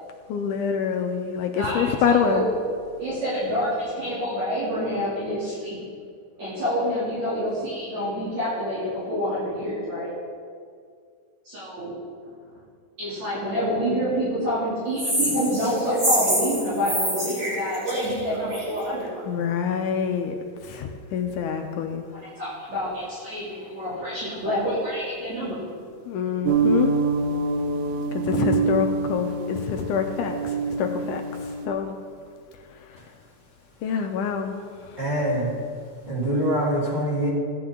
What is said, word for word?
Literally, like it's um, spot on. It said the darkness came over Abraham in his sleep and told him, you know, your seed gonna be calculated for four hundred years, right? So it's like whenever we hear people talking, even people who don't so-called believe in the Bible, will say God, where did that number four hundred from? Right, exactly. When they talk about enslavement or oppression of black women, where did they get that number? Mm-hmm. Because it's historical, it's historic facts, historical facts. So, yeah, wow. And in Deuteronomy twenty-eight,